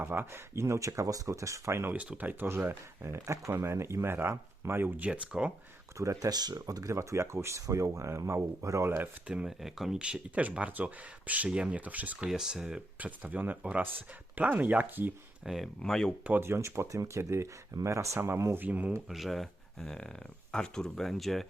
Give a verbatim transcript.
sprawa. Inną ciekawostką też fajną jest tutaj to, że Aquaman i Mera mają dziecko, które też odgrywa tu jakąś swoją małą rolę w tym komiksie i też bardzo przyjemnie to wszystko jest przedstawione oraz plan, jaki mają podjąć po tym, kiedy Mera sama mówi mu, że Artur będzie